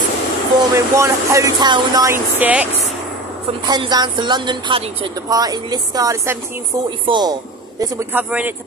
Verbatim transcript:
forming one Hotel ninety-six from Penzance to London Paddington, departing Liskeard at seventeen forty-four. This will be covering it to